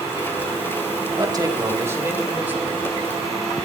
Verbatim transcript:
What technology is it?